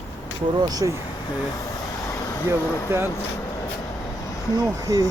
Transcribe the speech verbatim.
хороший євротент. Ну і